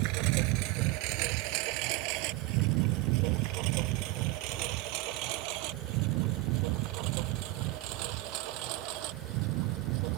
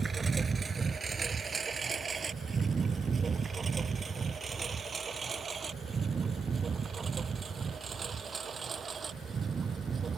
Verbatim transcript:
(no speech)